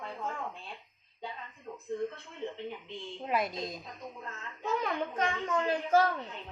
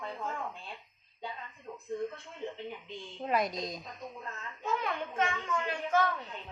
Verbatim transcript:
ไปร้อยกว่าเมตรและร้านสะดวกซื้อก็ช่วยเหลือเป็นอย่างดีผู้ไรดีประตูร้านก็เหมือนเมื่อกี้มองในกล้อง